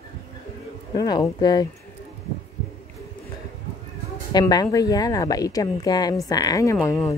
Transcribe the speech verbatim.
Rất là ok. Em bán với giá là bảy trăm k em xả nha mọi người.